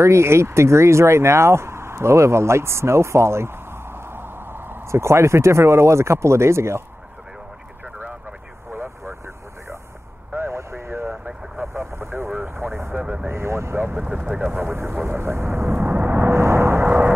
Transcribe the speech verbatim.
thirty-eight degrees right now. A little bit of a light snow falling. So quite a bit different than what it was a couple of days ago. So maybe once you get turned around, probably two four left to our clear for takeoff. All right, once we uh, make the crop up maneuvers, twenty-seven eighty-one south, the clear takeoff runway two four left. Thanks.